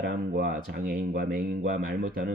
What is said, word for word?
사람과 장애인과 맹인과 말 못하는